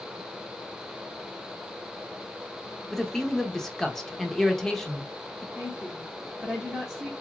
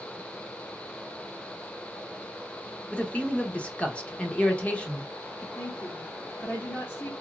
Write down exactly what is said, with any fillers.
With a feeling of disgust and irritation, he came to me, but I do not sleep